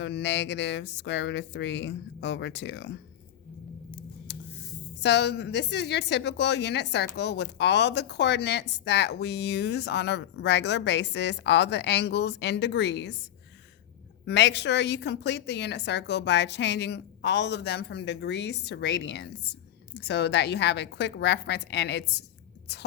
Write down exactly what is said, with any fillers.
So negative square root of three over two. So this is your typical unit circle with all the coordinates that we use on a regular basis, all the angles in degrees. Make sure you complete the unit circle by changing all of them from degrees to radians so that you have a quick reference and it's